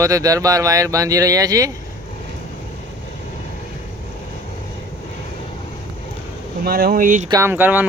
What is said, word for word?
તો દરબાર વાયર બાંધી રહ્યા છીએ. મારે હું એ જ કામ કરવાનું